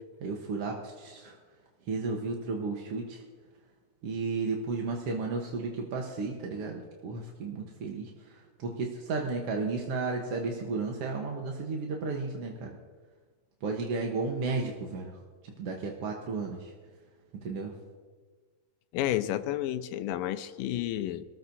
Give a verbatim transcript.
Aí eu fui lá, resolvi o troubleshoot. E depois de uma semana eu soube que eu passei, tá ligado? Porra, fiquei muito feliz. Porque tu sabe, né, cara? O início na área de cibersegurança é uma mudança de vida pra gente, né, cara? Pode ganhar igual um médico, velho. Tipo, daqui a quatro anos. Entendeu? É, exatamente. Ainda mais que